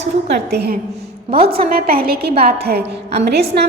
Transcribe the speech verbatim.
शुरू करते हैं। बहुत समय पहले की बात है। अमरीश नाम